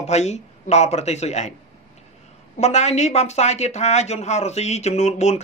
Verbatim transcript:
phây đàoประเทศสวยảnh. Bản đài ní bám sai tiết tha John Harasi chấm nôn bốn